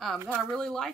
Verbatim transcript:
um, that I really like